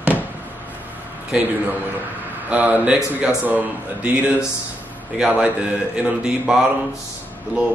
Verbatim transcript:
Can't do nothing with them. Uh, next we got some Adidas. They got like the N M D bottoms, the little